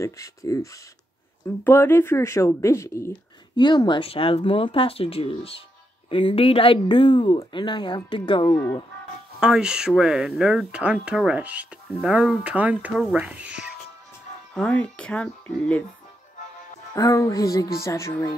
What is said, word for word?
excuse. But if you're so busy, you must have more passages. Indeed I do, and I have to go. I swear, no time to rest, no time to rest. I can't live. Oh, he's exaggerating.